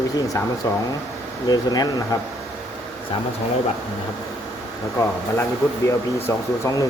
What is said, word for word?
วิธีสามพันสองเรโซแนนซ์นะครับสามพันสองร้อยวัตต์นะครับแล้วก็บาลานซ์อินพุต บี แอล พี สองพันยี่สิบเอ็ด